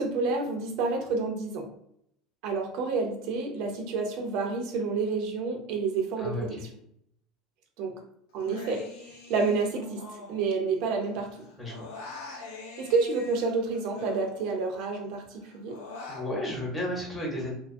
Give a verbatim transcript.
polaires vont disparaître dans dix ans, alors qu'en réalité, la situation varie selon les régions et les efforts de Ah ouais, OK. protection. Donc, en effet, la menace existe, mais elle n'est pas la même partout. Ouais, je vois. Est-ce que tu veux qu'on cherche d'autres exemples adaptés à leur âge en particulier? Ouais, je veux bien, ouais, surtout avec des